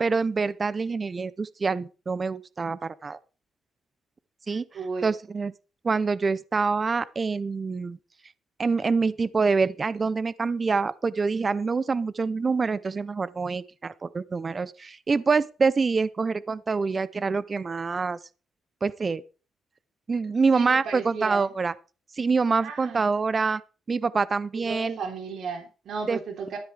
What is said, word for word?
pero en verdad la ingeniería industrial no me gustaba para nada, ¿sí? Uy, Entonces, cuando yo estaba en, en, en mi tipo de ver a dónde me cambiaba, pues yo dije, a mí me gustan mucho los números, entonces mejor me voy a inclinar por los números. Y pues decidí escoger contaduría, que era lo que más, pues, eh, mi sí, se mamá fue parecía. contadora, sí, mi mamá fue Ah, contadora, mi papá súper de también, familia. No, pues de, te toca